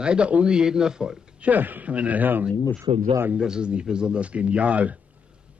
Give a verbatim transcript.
Leider ohne jeden Erfolg. Tja, meine Herren, ich muss schon sagen, das ist nicht besonders genial.